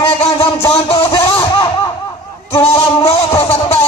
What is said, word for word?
हम जानते हो तुम्हारा मौत हो सकता है।